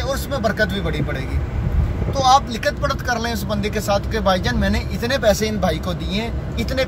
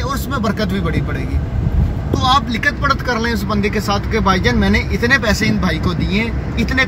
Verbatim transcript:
और उसमें बरकत भी बड़ी पड़ेगी। तो आप लिखत पढ़त कर लें उस बंदे के साथ कि भाईजान मैंने इतने पैसे इन भाई को दिए, इतने